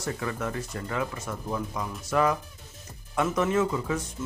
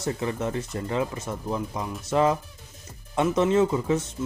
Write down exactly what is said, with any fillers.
Sekretaris Jenderal Persatuan Bangsa Antonio Guterres